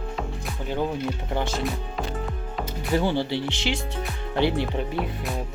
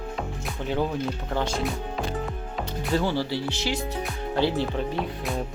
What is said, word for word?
поліровані покращення. Двигун один і шість, рідний пробіг